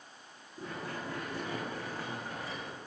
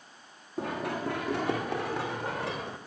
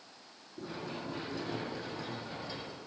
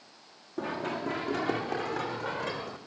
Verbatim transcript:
(no speech)